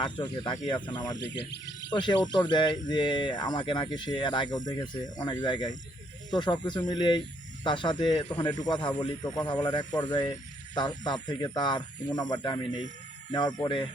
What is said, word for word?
আর চোখে তাকিয়ে আছেন আমার দিকে। তো সে উত্তর দেয় যে আমাকে নাকি সে এর আগেও দেখেছে অনেক জায়গায়। তো সব কিছু মিলিয়েই তার সাথে তখন একটু কথা বলি। তো কথা বলার এক পর্যায়ে তার তার থেকে তার ইমো নাম্বারটা আমি নেই। নেওয়ার পরে